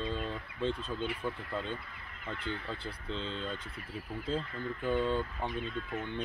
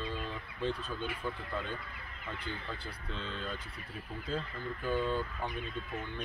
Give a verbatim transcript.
Băieții și-au dorit foarte tare aceste, aceste trei puncte, pentru că am venit după un